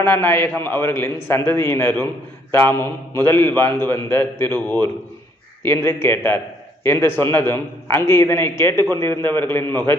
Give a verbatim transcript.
நாயகம் அவர்களின் சந்ததியினரும் தாமும் முதலில் வாழ்ந்து வந்த திருவூர் என்று கேட்டார் என்று சொன்னதும் அங்கு இதனை கேட்டுக்கொண்டிருந்தவர்களின் முக